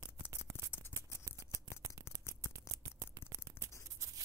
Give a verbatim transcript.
(no speech)